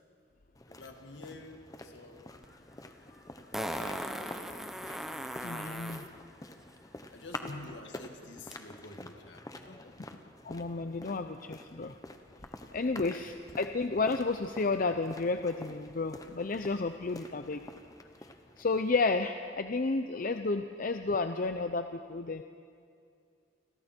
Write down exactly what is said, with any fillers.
Come on, man, they don't have a choice, bro. Anyways, I think we're not supposed to say all that on the recording, bro. But let's just upload it, I beg. So yeah, I think let's go let's go and join other people then.